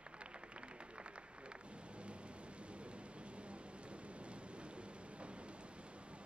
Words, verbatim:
(no speech)